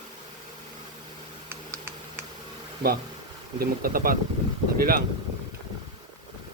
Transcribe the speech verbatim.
Ba, hindi magtatapat. Dali lang.